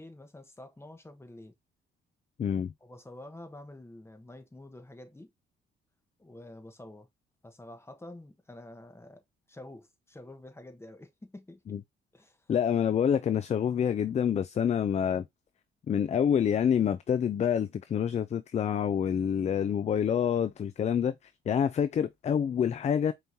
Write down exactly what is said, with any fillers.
مثلًا الساعة اتناشر بالليل إمم. وباصورها باعمل night mode والحاجات دي، وباصور، فصراحةً أنا شغوف، شغوف بالحاجات دي أوي. إمم. لأ، ما أنا باقول لك أنا شغوف بيها جدًا، بس أنا ما من أول يعني ما ابتدت بقى التكنولوجيا تطلع وال الموبايلات والكلام ده، يعني أنا فاكر أول حاجة